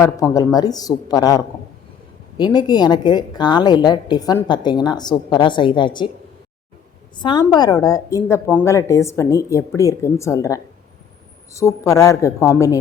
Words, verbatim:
பொங்கல் மாதிரி சூப்பராக இருக்கும். இன்றைக்கி எனக்கு காலையில் டிஃபன் பார்த்திங்கன்னா சூப்பராக செய்தாச்சு. சாம்பாரோட இந்த பொங்கலை டேஸ்ட் பண்ணி எப்படி இருக்குதுன்னு சொல்கிறேன். சூப்பராக இருக்குது காம்பினேஷன்.